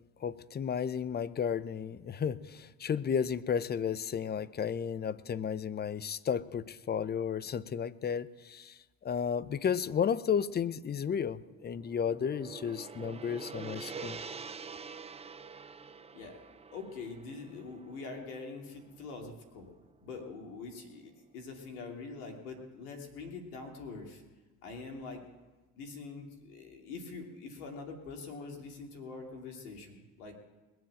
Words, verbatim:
Optimizing my gardening should be as impressive as saying like I am optimizing my stock portfolio or something like that. Uh, because one of those things is real and the other is just numbers on my screen.